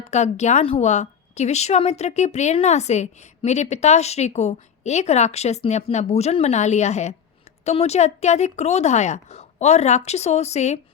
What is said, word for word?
का ज्ञान हुआ कि विश्वामित्र की प्रेरणा से मेरे पिताश्री को एक राक्षस ने अपना भोजन बना लिया है, तो मुझे अत्यधिक क्रोध आया और राक्षसों से